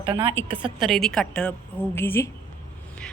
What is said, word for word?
ਨਾ ਇੱਕ ਸੱਤਰ ਇਹਦੀ ਕੱਟ ਹੋਊਗੀ ਜੀ।